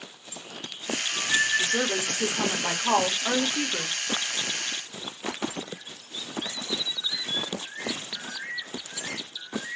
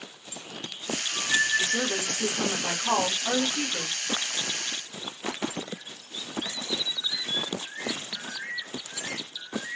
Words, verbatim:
The service who comment my calls are receiving.